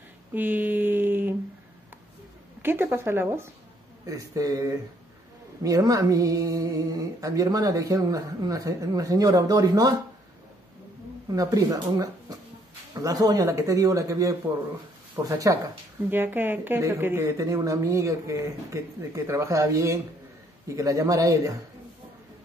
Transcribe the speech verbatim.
¿Y quién te pasó la voz? Este, mi hermana, mi, a mi hermana le dijeron una, una, una señora, Doris, ¿no? Una prima, una, la Sonia, la que te digo, la que vive por, por Sachaca. ¿Ya qué, qué es lo que dijo? Que tenía una amiga que, que, que trabajaba bien y que la llamara a ella.